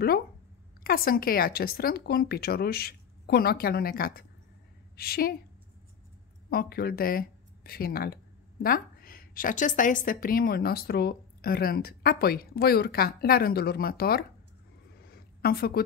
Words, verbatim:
dublu, ca să închei acest rând cu un picioruș, cu un ochi alunecat și ochiul de final, da? Și acesta este primul nostru rând. Apoi voi urca la rândul următor. Am făcut